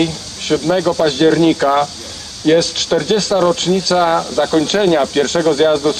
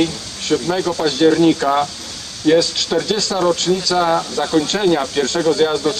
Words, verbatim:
siódmego października jest czterdziesta rocznica zakończenia pierwszego zjazdu